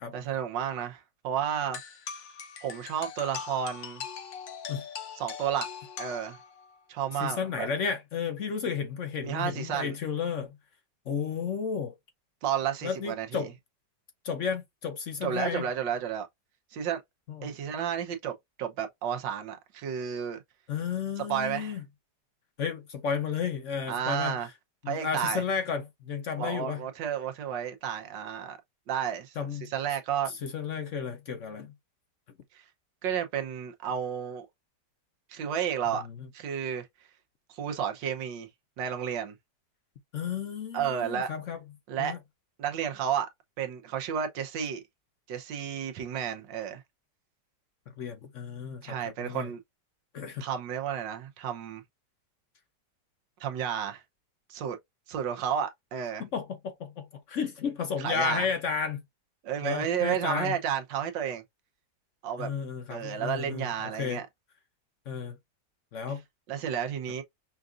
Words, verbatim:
ครับแต่สนุกมากนะ เพราะว่าผมชอบตัวละครสองตัวหลัก เออ ชอบซีมากซั่นไหนแบบแล้วเนี่ยเออพี่รู้สึกเห็นเห็นมีห้าเห็นซีซั่นไอ้เทรลเลอร์โอ้ตอนละสี่แล้วสิบนี่กว่านาจที บจบยังจบซีจซั่นบแรแล้วกจยับงแล้วจบแล้วจบแล้วซีซั่นอ๋อไอซีซั่นห้านี่คือจบจบแบบอวสานอะคือเสปอยไหมออเฮ้ยสปอยมาเลยเอออ่าสปอยมาพระเอกอ่าซีตายซั่นแรกก่อนยังจำวอได้อยู่ปะวอเตอร์วอเตอร์ไว้ตายอ่าได้จซีซั่นแรกก็ำซีซั่นแรกคืออะไรเกี่ยวกับอะไรก็จะเป็นเอาคือพระเอกเราอือ่ะมคือครูสอนเคมีในโรงเรียน เอเอออและครับครับและฮะนักเรียนเขาอ่ะเป็นเขาชื่อว่าเจสซี่เจสซี่พิงแมนเออนักเรียนเออครัใช่บครับเป็นคนยังไงทำเรียกว่าอะไรนะทำทำยาสูตรสูตรของเขาอ่ะเออผสมขายยายาให้อาจารย์เออเหรอไม่ไม่ใช่ให้ไม่ทำให้อาจารย์อาจารย์ทำให้ตัวเองเอาเออแบบเออเออครับเออแล้วก็เล่นยาโอเคอะไรเงี้ยเออแล้วแล้วเสร็จแล้วทีนี้